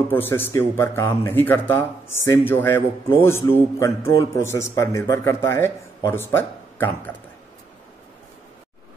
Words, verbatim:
Process के ऊपर काम नहीं करता। सिम जो है वो क्लोज लूप कंट्रोल प्रोसेस पर निर्भर करता है और उस पर काम करता है।